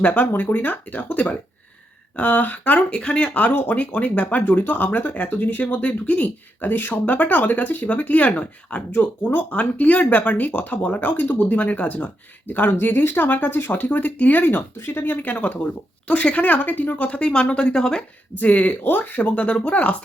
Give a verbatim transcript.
ব্যাপার মনে করি না এটা হতে পারে, কারণ এখানে আরও অনেক অনেক ব্যাপার জড়িত। আমরা তো এত জিনিসের মধ্যে ঢুকিনি, কাজে সব ব্যাপারটা আমাদের কাছে সেভাবে ক্লিয়ার নয়। আর কোনো আনক্লিয়ার ব্যাপার নিয়ে কথা বলাটাও কিন্তু বুদ্ধিমানের কাজ নয়, কারণ যে জিনিসটা আমার কাছে সঠিকভাবে ক্লিয়ারই নয় তো সেটা নিয়ে আমি কেন কথা বলবো। তো সেখানে আমাকে টিনুর কথাতেই মান্যতা দিতে হবে যে ও সেবক দাদার উপর আর আস্থা